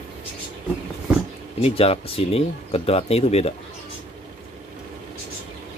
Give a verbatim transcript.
Ini jarak ke sini, ke dratnya itu beda.